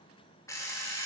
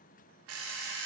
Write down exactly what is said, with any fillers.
(no speech)